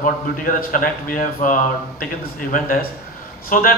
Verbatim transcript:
what Beauty Garage Connect we have uh, taken this event as, so that